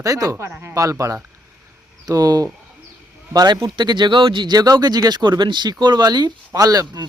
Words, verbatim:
তাই তো পালপাড়া। তো বারাইপুর থেকে যে কাউ যে কাউকে জিজ্ঞেস করবেন শিকড় বালি পাল